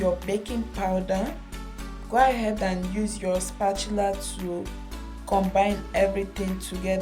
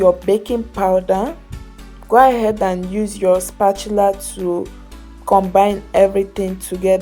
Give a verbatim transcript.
your baking powder. Go ahead and use your spatula to combine everything together.